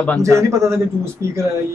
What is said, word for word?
मुझे नहीं पता था कि टू स्पीकर है।